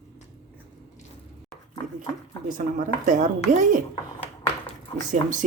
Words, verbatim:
ये देखिए बेसन हमारा तैयार हो गया है। ये इसे हम